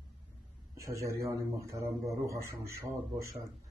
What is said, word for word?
شجریان محترم را روحشان شاد باشد.